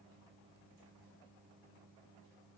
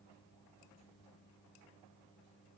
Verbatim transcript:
(no speech)